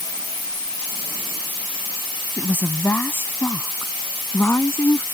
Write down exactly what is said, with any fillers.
It was a vast rock, rising